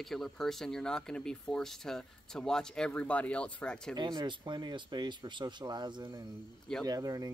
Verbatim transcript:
particular person. You're not going to be forced to to watch everybody else for activities. And there's plenty of space for socializing and yep. gathering in